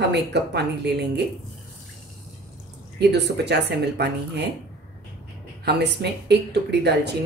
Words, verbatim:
हम एक कप पानी ले लेंगे। ये दो सौ पचास एम एल पानी है। हम इसमें एक टुकड़ी दालचीनी